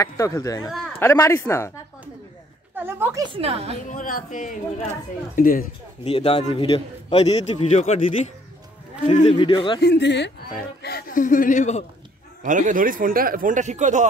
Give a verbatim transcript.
একটাও খেলতে যায় না। আরে মারিস না, তাহলে বকিস না। দিয়ে দাদি ভিডিও, ওই দিদি তুই ভিডিও কর, দিদি দিদি ভিডিও কর, ভালো করে ধরিস ফোনটা, ফোনটা ঠিক করে ধর।